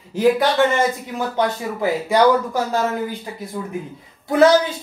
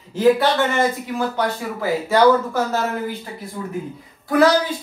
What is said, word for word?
एका घड्याळाची किंमत पाचशे रुपये, त्यावर दुकानदाराने वीस टक्के सूट दिली. पुन्हा वीस